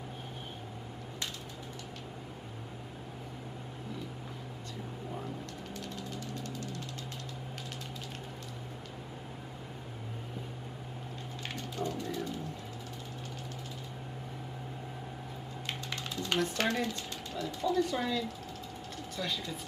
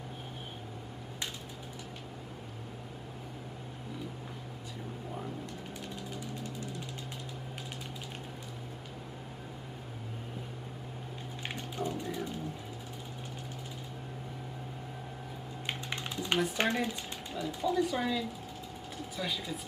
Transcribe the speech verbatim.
Two, one. Oh man. Is my started? My folder started. So I should get